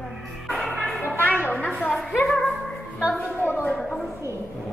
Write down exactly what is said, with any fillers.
我爸有那个投资过多的东西。